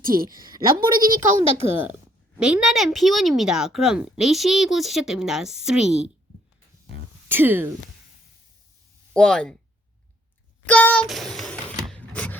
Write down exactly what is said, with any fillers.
람보르기니 카운다크 맥라렌 피 원입니다. 그럼 레이싱이 곧 시작됩니다. 쓰리, 투, 원, 고!